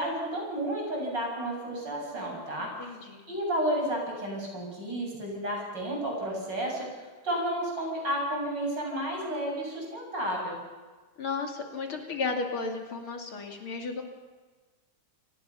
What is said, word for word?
ajudam muito a lidar com a frustração, tá? Entendi. E valorizar pequenas conquistas e dar tempo ao processo tornam as convi- a convivência mais leve e sustentável. Nossa, muito obrigada pelas informações. Me ajudou